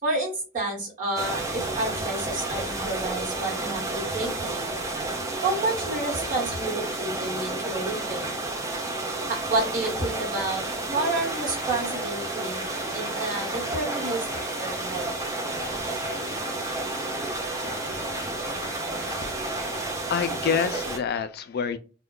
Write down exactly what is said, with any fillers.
For instance, uh, if franchises are organized but not integrated, how much responsibility do we truly feel? Uh, What do you think about moral responsibility in a deterministic world? I guess that's where